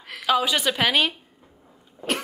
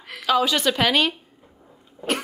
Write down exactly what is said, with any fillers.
Oh, it's just a penny?